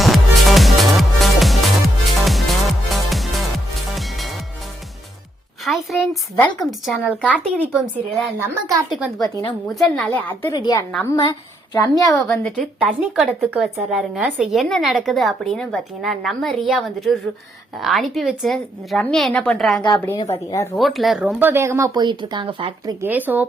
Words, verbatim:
Hi friends, welcome to channel. Karthigai Deepam சீரியல நம்ம கார்த்திக் வந்து பாத்தீங்கன்னா முதல் நாளே அதிரடியா நம்ம ரம்யாவை வந்துட்டு தண்ணி குடத்துக்கு வச்சிடறாருங்க. ஸோ என்ன நடக்குது அப்படின்னு பாத்தீங்கன்னா, நம்ம ரியா வந்துட்டு அனுப்பி வச்ச ரம்யா என்ன பண்றாங்க அப்படின்னு பாத்தீங்கன்னா, ரோட்ல ரொம்ப வேகமா போயிட்டு இருக்காங்க ஃபேக்டரிக்கு. ஸோ